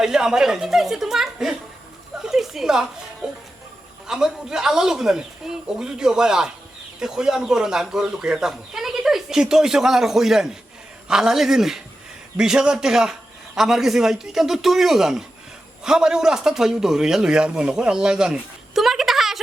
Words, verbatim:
আইলে আমারে কি হইছে তোমার কি হইছে না আমার আলা লোক না ওগু যদি ভাই আয় তে কই আমি করো না আমি করো লোক হেতাম কেন কি হইছে কি হইছে কাল আর কইরা নে আলালে দিন বিশ হাজার টাকা আমার কাছে ভাই তুই কিন্তু তুমিও জানো আমারে ও রাস্তা থইও দৌড়ইয়া লইয়া আর মনে কই আল্লাহ জানে তোমার কি